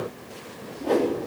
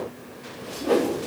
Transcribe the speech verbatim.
(no speech)